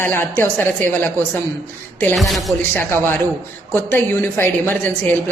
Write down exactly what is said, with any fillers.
అలా అత్యవసర సేవల కోసం తెలంగాణ పోలీస్ శాఖ వారు కొత్త యూనిఫైడ్ ఎమర్జెన్సీ హెల్ప్